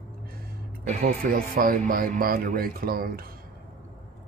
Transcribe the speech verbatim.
And hopefully I'll find my Monterey cloned.